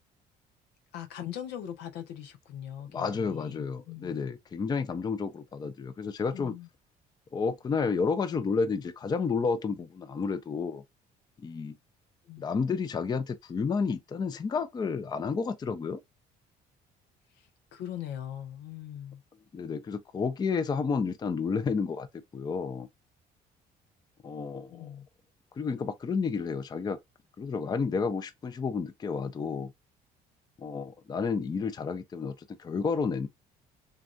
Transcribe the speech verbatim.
아 감정적으로 받아들이셨군요 맞아요, 굉장히. 맞아요. 네네. 굉장히 감정적으로 받아들여요. 그래서 제가 좀 음. 어 그날 여러 가지로 놀랐는데 이제 가장 놀라웠던 부분은 아무래도 이 음. 남들이 자기한테 불만이 있다는 생각을 안 한 것 같더라고요. 그러네요. 음. 네네. 그래서 거기에서 한번 일단 놀라는 것 같았고요. 어 음. 그리고 그러니까 막 그런 얘기를 해요. 자기가 그러더라고요. "아니 내가 뭐 십 분 십오 분 늦게 와도 어 나는 일을 잘하기 때문에 어쨌든 결과론엔"